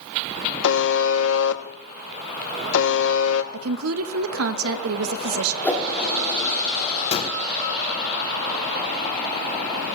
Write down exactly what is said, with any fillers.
I concluded from the content that he was a physician.